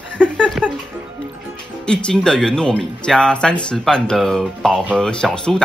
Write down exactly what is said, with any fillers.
一斤的原糯米加三十瓣的宝和小苏打。